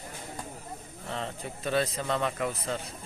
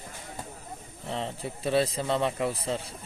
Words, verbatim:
Nah, Cuk terus sama Mama Kausar.